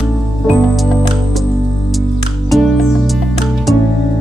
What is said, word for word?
(no speech)